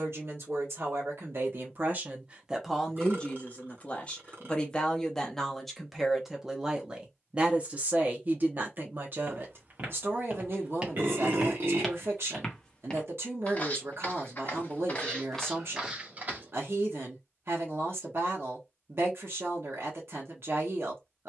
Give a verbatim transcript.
Clergyman's words, however, convey the impression that Paul knew Jesus in the flesh, but he valued that knowledge comparatively lightly. That is to say, he did not think much of it. The story of a nude woman, et cetera is pure fiction, and that the two murders were caused by unbelief is mere assumption. A heathen, having lost a battle, begged for shelter at the tent of Jael,